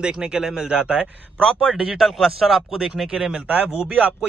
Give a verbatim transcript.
देखने के लिए मिल जाता है। प्रॉपर डिजिटल क्लस्टर आपको देखने के लिए मिलता है, वो भी आपको